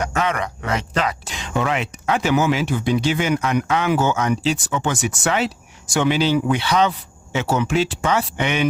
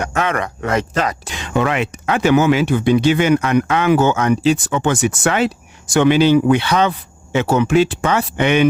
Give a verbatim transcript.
arrow like that. All right, at the moment we've been given an angle and its opposite side, so meaning we have a complete path, and